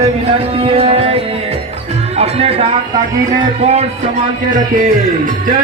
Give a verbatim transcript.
विनंती है अपने दाग दागिने पर्स संभाल के रखे।